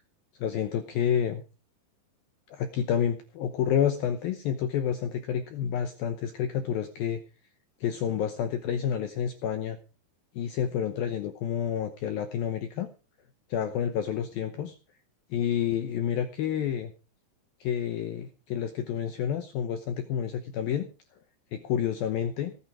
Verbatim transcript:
O sea, siento que aquí también ocurre bastante, siento que hay bastante carica- bastantes caricaturas que, que son bastante tradicionales en España y se fueron trayendo como aquí a Latinoamérica, ya con el paso de los tiempos. Y, y mira que, que, que las que tú mencionas son bastante comunes aquí también. Eh, curiosamente.